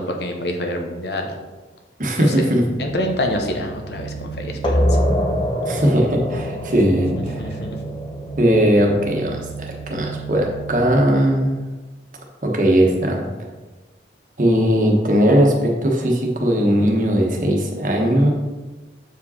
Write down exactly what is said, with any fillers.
porque en mi país va a haber mundial. Entonces, en treinta años irán otra vez con fe y esperanza. Sí. Eh, ok, vamos a ver qué más por acá. Ok, ya está. Y tener el aspecto físico de un niño de seis años